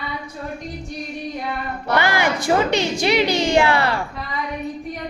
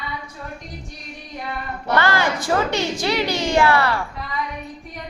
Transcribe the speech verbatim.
छोटी चिड़िया पांच छोटी चिड़िया खा रही थी